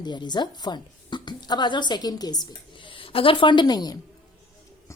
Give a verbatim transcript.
There is a fund. अब आ जाओ second case पे, अगर फंड नहीं है